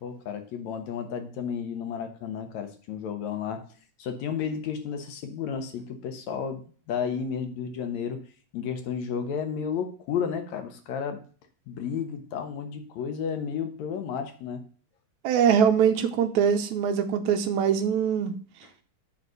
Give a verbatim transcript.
Pô, cara, que bom. Tenho vontade também de ir no Maracanã, cara, assistir um jogão lá. Só tenho medo de questão dessa segurança aí, que o pessoal daí mesmo do Rio de Janeiro, em questão de jogo, é meio loucura, né, cara? Os caras brigam e tal, um monte de coisa, é meio problemático, né? É, realmente acontece, mas acontece mais em,